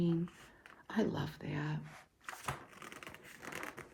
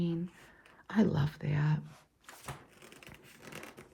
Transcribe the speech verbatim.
I love that.